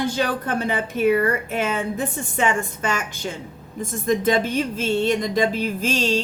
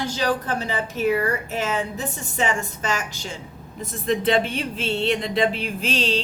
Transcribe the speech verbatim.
Joe coming up here, and this is Satisfaction. This is the W V, and the W V